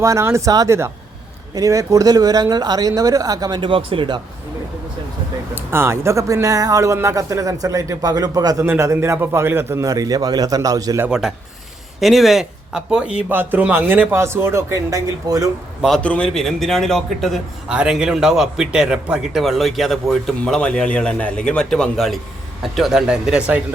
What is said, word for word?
ാണ് സാധ്യത. എനിവേ കൂടുതൽ വിവരങ്ങൾ അറിയുന്നവർ ആ കമൻറ്റ് ബോക്സിൽ ഇടാം. ആ ഇതൊക്കെ പിന്നെ ആൾ വന്നാൽ കത്തുന്ന സെൻസർ ലൈറ്റ് പകലിപ്പോൾ കത്തുന്നുണ്ട്. അതെന്തിനാ അപ്പോൾ പകൽ കത്തുന്നത് അറിയില്ല. പകൽ കത്തേണ്ട ആവശ്യമില്ല, പോട്ടെ. എനിവേ അപ്പോൾ ഈ ബാത്റൂം അങ്ങനെ പാസ്വേഡൊക്കെ ഉണ്ടെങ്കിൽ പോലും ബാത്റൂമിന് പിന്നെ എന്തിനാണ് ലോക്ക് ഇട്ടത്? ആരെങ്കിലും ഉണ്ടാവും അപ്പിട്ട് എരപ്പാക്കിയിട്ട് വെള്ളം ഒഴിക്കാതെ പോയിട്ട് നമ്മളെ മലയാളികൾ തന്നെ, അല്ലെങ്കിൽ മറ്റു ബംഗാളി മറ്റോ അതാണ്ട എന്ത് രസമായിട്ടുണ്ട്.